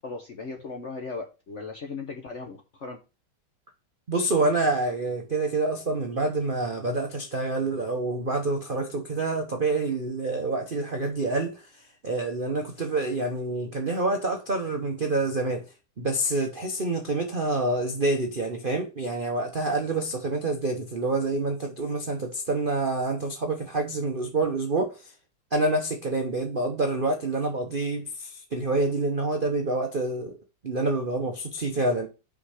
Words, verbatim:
خلاص يبقى هي طول عمرها ليها وقت، ولا شايف ان انت جيت عليها مؤخرا؟ بص، هو انا كده كده اصلا من بعد ما بدات اشتغل او بعد ما اتخرجت وكده طبيعي ال- وقتي للحاجات دي قل. آه، لان انا كنت ب- يعني كان ليها وقت اكتر من كده زمان. بس تحس ان قيمتها ازدادت، يعني فاهم؟ يعني وقتها قل بس قيمتها ازدادت، اللي هو زي ما انت بتقول مثلا انت بتستنى انت واصحابك الحجز من اسبوع لاسبوع. انا نفس الكلام، بقيت بقدر الوقت اللي انا بقضيه في الهوايه دي، لان هو ده بيبقى وقت اللي انا ببقى مبسوط فيه فعلا.